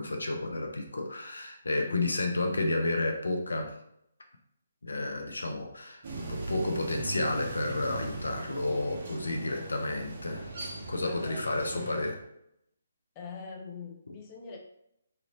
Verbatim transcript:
facevo quando ero piccolo. Eh, quindi sento anche di avere poca, eh, diciamo, poco potenziale per aiutarlo così direttamente. Cosa potrei fare a suo parere? Ehm, bisognerebbe